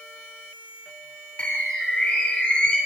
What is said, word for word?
(no speech)